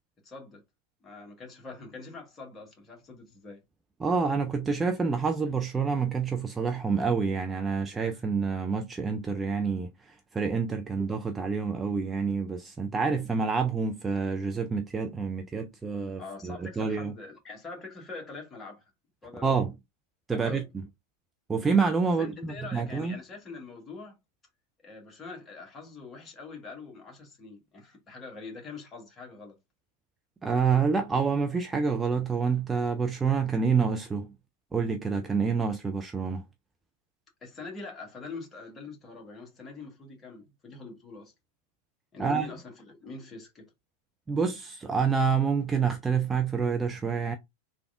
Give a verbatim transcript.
اتصدت. ما ما كانش فا... ما كانش ينفع تصد اصلا، مش عارف تصدت ازاي. اه انا كنت شايف ان حظ برشلونة ما كانش في صالحهم قوي، يعني انا شايف ان ماتش انتر يعني فريق انتر كان ضاغط عليهم قوي يعني، بس انت عارف في ملعبهم في جوزيف ميتيات ميتيات آه، اه في صعب تكسب حد، ايطاليا. يعني صعب تكسب فرقه ايطاليه في ملعبها. الموضوع ده اه صعب تبقى قوي. رخمة. وفي معلومة بس انت برضه انت انا ايه رايك؟ يعني سمعتها. انا شايف ان الموضوع آه، برشلونه حظه وحش قوي بقاله 10 سنين يعني. ده حاجه غريبه، ده كده مش حظ، في حاجه غلط. آه لا، هو ما فيش حاجة غلط. هو انت برشلونة كان ايه ناقص له؟ قول لي كده، كان ايه ناقص لبرشلونة؟ السنه دي لا، فده المست... ده اللي مستغرب يعني. هو السنه دي المفروض يكمل، المفروض ياخد البطوله اصلا. انت مين آه اصلا في مين في سكته؟ بص انا ممكن اختلف معاك في الرأي ده شوية يعني.